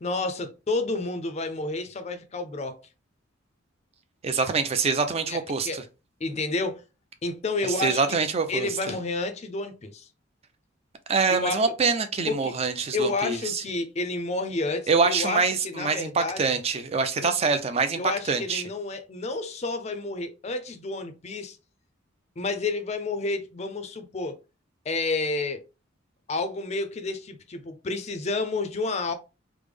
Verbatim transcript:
Nossa, todo mundo vai morrer e só vai ficar o Brock. Exatamente, vai ser exatamente o oposto. É, é, entendeu? Então eu acho exatamente que ele vai morrer antes do One Piece. É, eu mas acho, é uma pena que ele morra antes do One Piece. Eu acho que ele morre antes. Eu, eu acho, acho mais, que, mais verdade, impactante. Eu acho que você tá certo, é mais eu impactante. Acho que ele não, é, não só vai morrer antes do One Piece, mas ele vai morrer, vamos supor, é, algo meio que desse tipo, tipo, precisamos de uma